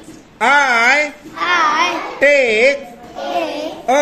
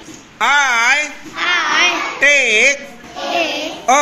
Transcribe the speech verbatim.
I, I take, take